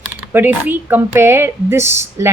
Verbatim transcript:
But if we compare this